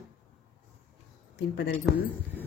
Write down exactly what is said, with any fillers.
तीन पदर घेऊन